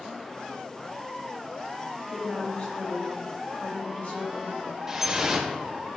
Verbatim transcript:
Era uste, jauregi zioten ate.